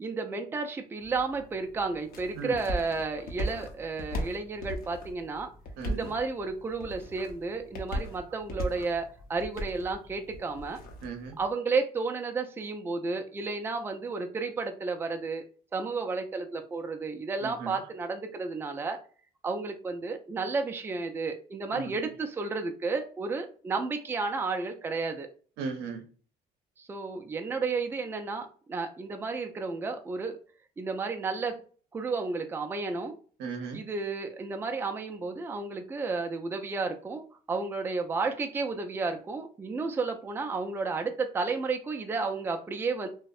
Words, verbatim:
இந்த மென்டார்ஷிப் இல்லாம இப்ப இருக்காங்க. இப்ப இருக்கிற ம். இள அ இளைஞர்கள் பார்த்தீங்கன்னா, இந்த ம். மாதிரி ஒரு குழுவுல சேர்ந்து, இந்த மாரி மத்தவங்களுடைய அறிவுரை எல்லாம் கேட்டுக்காம, ம்ஹ்ம். அவங்களே தோணுனத செய்யும்போது, இல்லைன்னா வந்து ஒரு திரைப்படத்துல வர்றது, சமூக வலைத்தளத்துல போடுறது, இதெல்லாம் ம்ஹ்ம். பார்த்து நடந்துக்கிறதுனால, அவங்களுக்கு வந்து நல்ல விஷயம் எது? இந்த மாரி ம். எடுத்து சொல்றதுக்கு ஒரு நம்பிக்கையான ஆள்கள் கிடையாது. ம்ஹ்ம். ஸோ என்னுடைய இது என்னன்னா, நான் இந்த மாரி இருக்கிறவங்க ஒரு இந்த மாரி நல்ல குழு அவங்களுக்கு அமையணும். ம்ஹ்ம். இது இந்த மாரி அமையும்போது அவங்களுக்கு அது உதவியா இருக்கும். அவங்களுடைய வாழ்க்கைக்கே உதவியா இருக்கும். இன்னும் சொல்லப்போனா அவங்களோட அடுத்த தலைமுறைக்கும் இத அவங்க அப்படியே வந்து